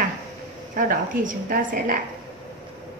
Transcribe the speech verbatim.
Sau đó thì chúng ta sẽ lại